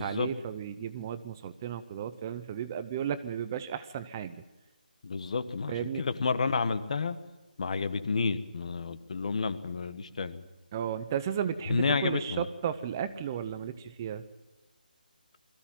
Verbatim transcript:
عليه، بالظبط. فبيجيب مواد مسرطنة وكدهوت، فاهم؟ فبيبقى بيقول لك ما بيبقاش احسن حاجة. بالظبط، ما عشان فاهمني؟ كده في مرة أنا عملتها ما عجبتنيش، ما قلت لهم لا ما تعملوليش تاني. اه، انت اساسا بتحب إن هي تاكل عجبتهم. الشطة في الاكل ولا مالكش فيها؟